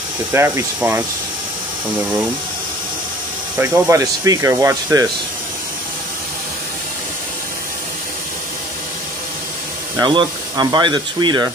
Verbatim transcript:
Get that response from the room. If I go by the speaker, watch this. Now look, I'm by the tweeter.